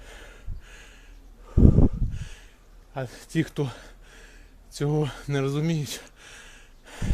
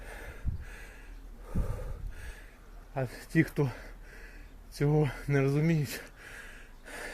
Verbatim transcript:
А ті, хто цього не розуміють,